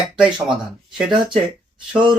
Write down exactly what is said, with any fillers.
একটাই সমাধান, সেটা হচ্ছে সৌর